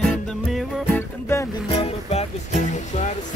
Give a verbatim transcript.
in the mirror, and bending over backwards just to try to